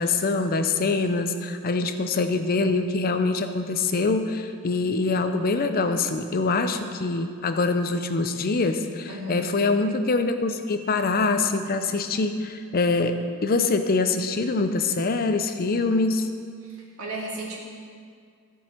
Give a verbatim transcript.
samba, as cenas, a gente consegue ver ali o que realmente aconteceu e, e é algo bem legal, assim. Eu acho que agora nos últimos dias eh, foi a única que eu ainda consegui parar, assim, para assistir. Eh, e você tem assistido muitas séries, filmes? Olha, recente